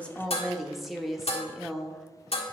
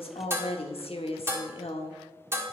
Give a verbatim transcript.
is already seriously ill.